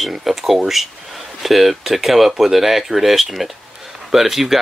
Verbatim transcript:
of course, to, to come up with an accurate estimate. But if you've got